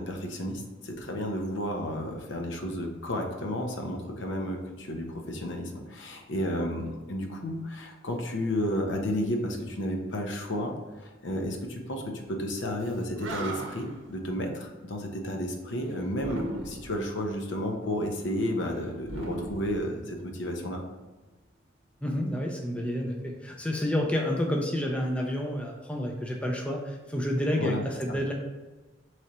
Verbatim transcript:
Perfectionniste, c'est très bien de vouloir euh, faire les choses correctement, ça montre quand même que tu as du professionnalisme. Et, euh, et du coup, quand tu euh, as délégué parce que tu n'avais pas le choix, euh, est-ce que tu penses que tu peux te servir de cet état d'esprit, de te mettre dans cet état d'esprit, euh, même si tu as le choix justement pour essayer bah, de, de- de retrouver euh, cette motivation-là? Mmh. Ah oui, c'est une bonne idée en effet. Se se dire: «OK», un peu comme si j'avais un avion à prendre et que j'ai pas le choix, il faut que je délègue Voilà, à c'est cette ça. deadline